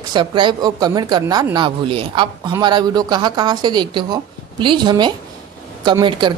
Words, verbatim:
Subscribe और comment करना ना भूलिए। आप हमारा वीडियो कहाँ कहाँ से देखते हो प्लीज़ हमें कमेंट कर